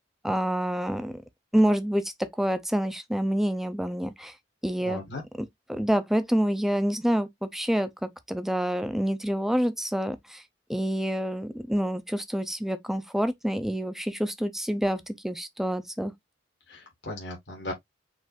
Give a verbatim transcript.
а, может быть такое оценочное мнение обо мне. И, Ладно. м, да, поэтому я не знаю вообще, как тогда не тревожиться и, э, ну, чувствовать себя комфортно и вообще чувствовать себя в таких ситуациях. Понятно, да.